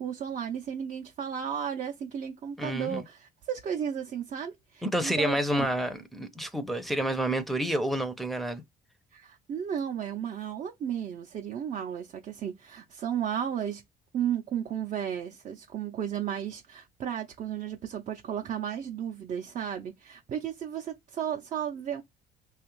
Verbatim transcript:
curso online sem ninguém te falar, olha, é assim que liga o computador. Uhum. Essas coisinhas assim, sabe? Então seria Então, mais uma. Desculpa, seria mais uma mentoria ou não? Tô enganado. não, é uma aula mesmo, seriam aulas, só que assim, são aulas com, com conversas, com coisa mais prática, onde a pessoa pode colocar mais dúvidas, sabe? Porque se você só, só vê